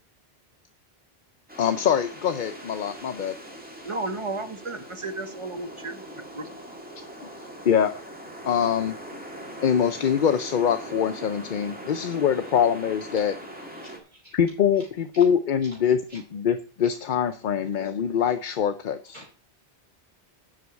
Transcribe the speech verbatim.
Um, sorry, go ahead, Malak, my bad. No, no, I was done. I said that's all I want to share. Yeah. Um, Amos, can you go to Sirach four and seventeen? This is where the problem is that people, people in this this this time frame, man, we like shortcuts.